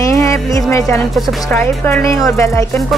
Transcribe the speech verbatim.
हैं प्लीज़ मेरे चैनल को सब्सक्राइब कर लें और बेल आइकन को